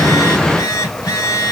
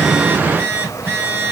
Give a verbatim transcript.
(no speech)